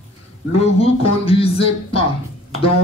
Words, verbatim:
Ne vous conduisez pas dans